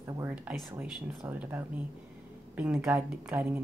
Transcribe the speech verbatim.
The word isolation floated about me, being the guide, guiding